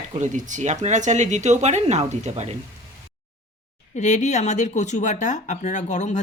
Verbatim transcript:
Add করে দিচ্ছি। আপনারা চাইলে দিতেও পারেন, নাও দিতে পারেন। রেডি আমাদের কচু বাটা। আপনারা গরম ভাত